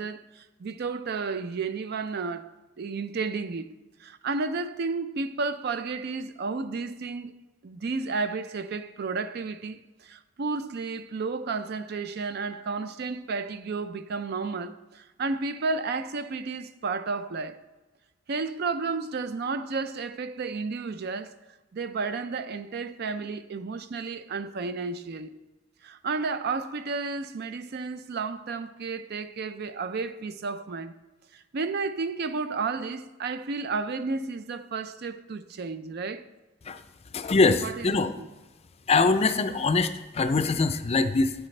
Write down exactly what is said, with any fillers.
without uh, anyone uh, intending it. Another thing people forget is how these things, these habits affect productivity. Poor sleep, low concentration, and constant fatigue become normal, and people accept it is part of life. Health problems does not just affect the individuals; they burden the entire family emotionally and financially. And uh, hospitals, medicines, long term care take away, away peace of mind. When I think about all this, I feel awareness is the first step to change, right? Yes, What you is know, awareness and honest conversations like this